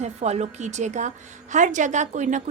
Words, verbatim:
Follow कीजिएगा। हर जगह कोई ना